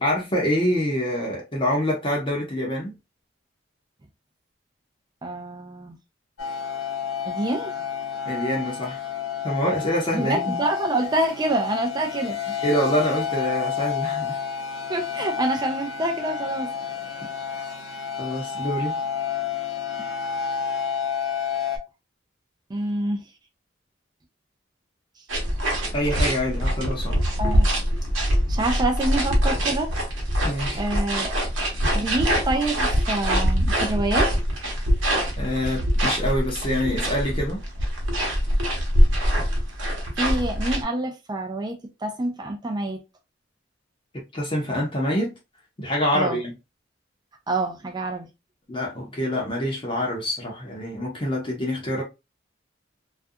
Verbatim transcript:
عارفة ايه آه، العملة بتاعت دولة اليابان؟ آه... الين. الين، صح. طب ما هو أسئلة سهلة اهي. بجد تعرف انا قلتها كده انا قلتها كده. ايه ده، والله انا قلت سهلة. انا خمنتها كده خلاص. خلاص دوري. أمم، اي حاجة عادي، حتى لو صعب. آه، مش عارفه سيبني افكر كده. ماشي. آه... ليك طيب في في الروايات. آه مش قوي، بس يعني اسألي كده. في مين ألف رواية ابتسم فأنت ميت؟ ابتسم فأنت ميت. دي حاجة عربي اه يعني؟ اه حاجة عربي. لا اوكي، لا ماليش في العربي الصراحة، يعني ممكن لو تديني اختيارات.